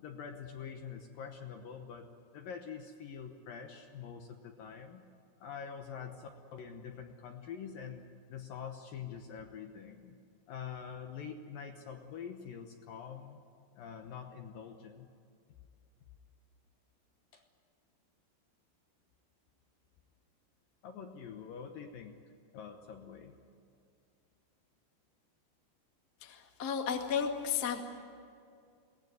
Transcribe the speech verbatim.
The bread situation is questionable, but the veggies feel fresh most of the time. I also had Subway in different countries, and the sauce changes everything. Uh, late night Subway feels calm, uh, not indulgent. How about you? What do you think about Subway? Oh, I think Sub